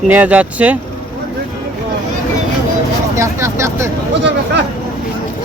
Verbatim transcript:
নিয়ে যাচ্ছে।